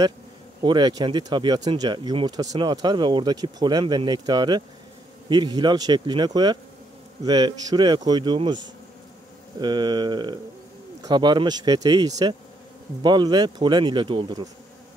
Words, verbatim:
oraya kendi tabiatınca yumurtasını atar ve oradaki polen ve nektarı bir hilal şekline koyar ve şuraya koyduğumuz e, kabarmış peteği ise bal ve polen ile doldurur.